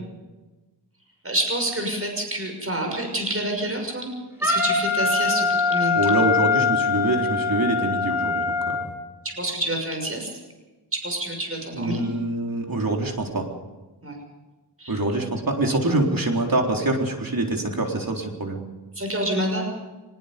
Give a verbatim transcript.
Bah, je pense que le fait que enfin, après, tu te lèves à quelle heure, toi? Est-ce que tu fais ta sieste au bout de combien de Bon, là, temps? aujourd'hui, je me suis levé je me suis levé, il était midi aujourd'hui, donc heu Tu penses que tu vas faire une sieste? Tu penses que tu vas t'endormir? Mmh, aujourd'hui, je pense pas. Ouais. Aujourd'hui, je pense pas, mais surtout, je vais me coucher moins tard parce qu'hier, je me suis couché, il était cinq heures, c'est ça aussi le problème. cinq heures du matin?